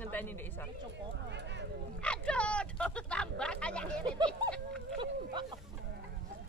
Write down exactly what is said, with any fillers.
Nantayin hindi isa. Aduh, tambah kayak ini.